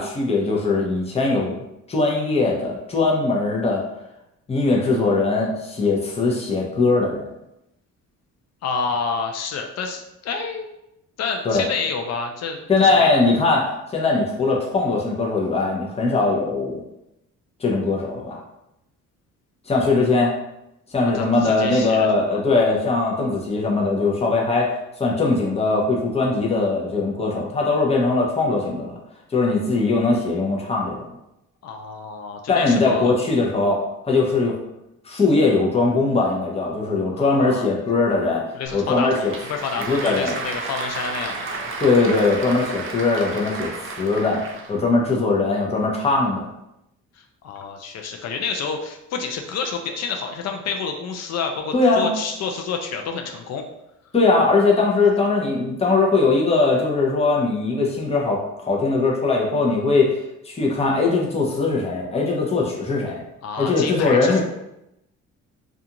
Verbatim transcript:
区别就是以前有专业的、专门的音乐制作人写词写歌的人。啊，是，但是哎，但现在对，也有吧？这现至少在你看，现在你除了创作型歌手以外，你很少有这种歌手了吧？像薛之谦，像是什么他自的那己写是个，呃，吗？对，像邓紫棋什么的，就稍微还算正经的会出专辑的这种歌手，他都是变成了创作型的了，就是你自己又能写又能唱这种。哦，就那但是你在国时候去的时候，他就是术业有专攻吧，应该叫，就是有专门写啊，歌的人，类似有专门写唱大不是唱大会，就类词的人。似那个方文山那样的，是吧？对对对，专门写歌的，专门写词的，有专门制作人，有专门唱的。啊，确实，感觉那个时候不仅是歌手表现的好，也是他们背后的公司啊，包括对呀、作曲、作词、作曲啊都很成功。对呀、而且当时当时你当时会有一个，就是说你一个新歌好好听的歌出来以后，你会去看，哎，这个作词是谁？哎，这个作曲是谁？哎，啊，这个制作金牌制作。人